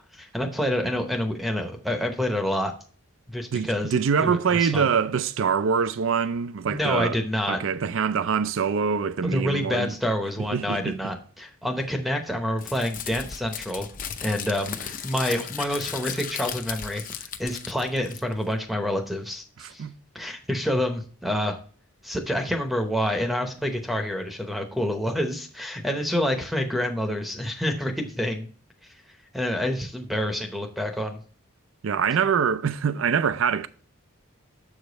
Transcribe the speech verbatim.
and I played it, and and and I played it a lot, just Did because did you it ever was, it was play fun. the the Star Wars one with like No, I the did not. okay the Han the Han Solo like the The really meme bad one? Star Wars one. No, I did not. On the Kinect, I remember playing Dance Central, and um, my my most horrific childhood memory is playing it in front of a bunch of my relatives to show them. Uh, such, I can't remember why, and I also play Guitar Hero to show them how cool it was. And these were like my grandmothers and everything, and it's just embarrassing to look back on. Yeah, I never I never had a